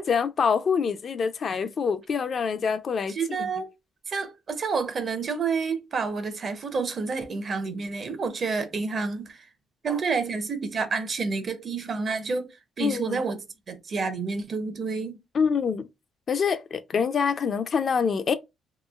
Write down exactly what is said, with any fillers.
怎样保护你自己的财富，不要让人家过来觉得觊觎。像像我可能就会把我的财富都存在银行里面呢，因为我觉得银行相对来讲是比较安全的一个地方啦，就比如说在嗯我自己的家里面，对不对？嗯，可是人人家可能看到你，诶。